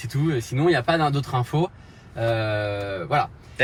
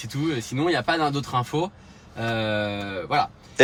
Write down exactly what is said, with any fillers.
C'est tout. Sinon, il n'y a pas d'autres infos. Euh, voilà.